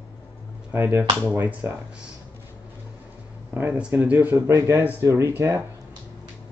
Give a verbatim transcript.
high def for the White Sox. Alright, that's going to do it for the break, guys. Let's do a recap.